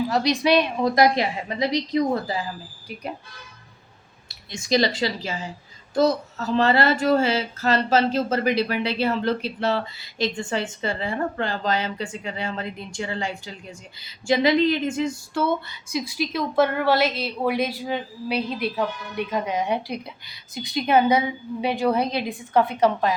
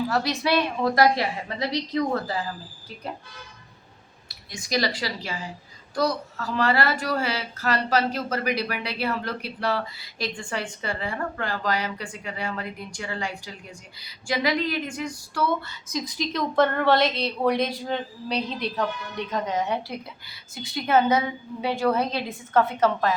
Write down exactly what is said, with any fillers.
अब इसमें होता क्या है, मतलब ये क्यों होता है हमें, ठीक है, इसके लक्षण क्या है। तो हमारा जो है खान पान के ऊपर भी डिपेंड है कि हम लोग कितना एक्सरसाइज कर रहे हैं ना, व्यायाम कैसे कर रहे हैं, हमारी दिनचर्या लाइफस्टाइल कैसी है। जनरली ये डिजीज़ तो सिक्सटी के ऊपर वाले ओल्ड एज में ही देखा देखा गया है, ठीक है, सिक्सटी के अंदर में जो है ये डिसीज़ काफ़ी कम पाया